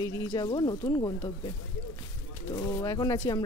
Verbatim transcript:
বেরিয়ে যাব নতুন গন্তব্যে। তো এখন আছি আমরা